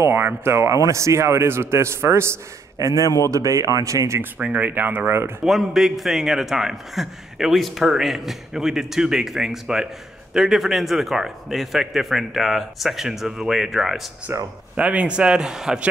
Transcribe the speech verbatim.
arm, though. I want to see how it is with this first, and then we'll debate on changing spring rate down the road. One big thing at a time, at least per end. We did two big things, but they're different ends of the car. They affect different uh, sections of the way it drives. So that being said, I've checked